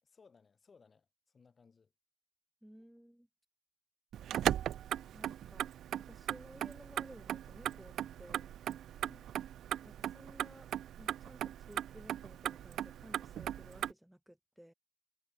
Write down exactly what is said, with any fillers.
そうだね、そうだね。そんな感じ。うーん。なんか私の家の周りになんか猫おって、なんかそんな、なんかちゃんと地域保険みたいな感じで管理されてるわけじゃなくって、